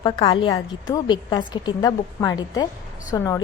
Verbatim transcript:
ಖಾಲಿ ಆಗಿತ್ತು. Big basket ಇಂದ ಬುಕ್ ಮಾಡಿದ್ದೆ. ಸೊ ನೋಡಿ